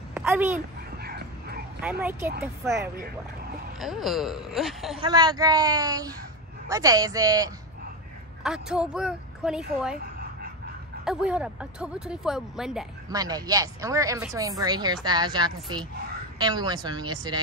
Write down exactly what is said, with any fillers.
I mean, I might get the furry one. Ooh. Hello, Gray. What day is it? October twenty-fourth. Oh, wait, hold up. October twenty-fourth, Monday. Monday, yes. And we're in between braid hairstyles, y'all can see. And we went swimming yesterday.